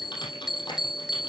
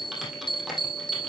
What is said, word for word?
(no speech)